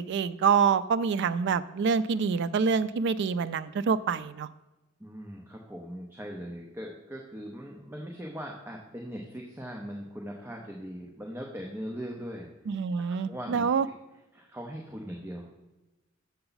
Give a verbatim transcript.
เองก็ก็มีทั้งแบบเรื่องที่ดีแล้วก็เรื่องที่ไม่ดีเหมือนหนังทั่วๆไปเนาะอืมครับผมใช่เลยก็ก็คือมันมันไม่ใช่ว่าอาเป็น Netflix สร้างมันคุณภาพจะดีมันแล้วแต่เนื้อเรื่องด้วยอืนะครับมเพราะว่า แล้ว Netflix เขาให้ทุนอย่างเดียว